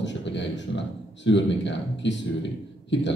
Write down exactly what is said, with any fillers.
hogy eljussanak, szűrni kell, kiszűri,